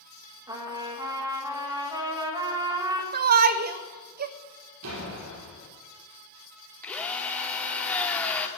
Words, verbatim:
are you?